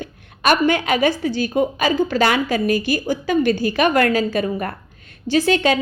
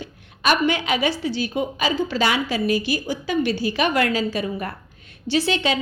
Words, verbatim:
अब मैं अगस्त जी को अर्घ्य प्रदान करने की उत्तम विधि का वर्णन करूंगा, जिसे करने